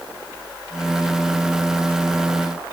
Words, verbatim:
(no speech)